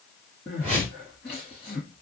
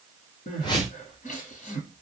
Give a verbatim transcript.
(no speech)